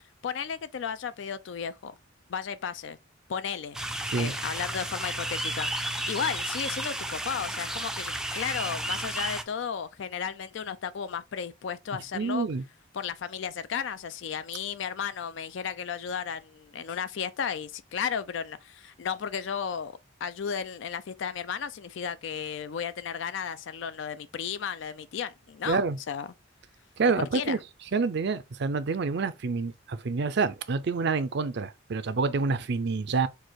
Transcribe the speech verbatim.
Ponele que te lo haya pedido tu viejo. Vaya y pase. Ponele. Sí. Eh, hablando de forma hipotética. Igual, sigue siendo tu papá. O sea, es como que, claro, más allá de todo, generalmente uno está como más predispuesto a hacerlo sí. por la familia cercana. O sea, si a mí mi hermano me dijera que lo ayudaran en una fiesta, y claro, pero no, no porque yo ayude en, en la fiesta de mi hermano significa que voy a tener ganas de hacerlo en lo de mi prima, en lo de mi tía. No, claro. o sea... Claro, aparte yo no tenía, o sea, no tengo ninguna afinidad, o sea, no tengo nada en contra, pero tampoco tengo una afinidad